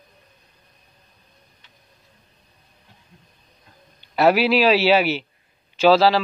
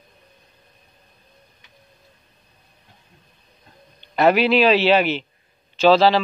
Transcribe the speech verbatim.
अभी नहीं हुई हैगी चौदह नंबर